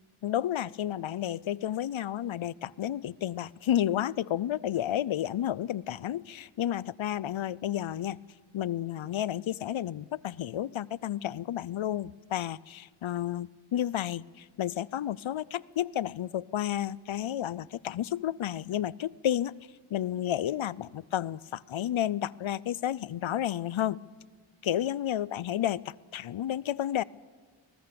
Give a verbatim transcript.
Đúng là khi mà bạn bè chơi chung với nhau á, mà đề cập đến chuyện tiền bạc nhiều quá thì cũng rất là dễ bị ảnh hưởng tình cảm. Nhưng mà thật ra bạn ơi, bây giờ nha, mình, ờ, nghe bạn chia sẻ thì mình rất là hiểu cho cái tâm trạng của bạn luôn. Và, ờ, như vầy, mình sẽ có một số cái cách giúp cho bạn vượt qua cái, gọi là, cái cảm xúc lúc này. Nhưng mà trước tiên á, mình nghĩ là bạn cần phải nên đặt ra cái giới hạn rõ ràng hơn. Kiểu, giống như bạn hãy đề cập thẳng đến cái vấn đề